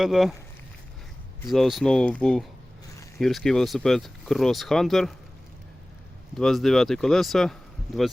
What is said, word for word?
За основу був гірський велосипед Cross Hunter, двадцять дев'яті колеса,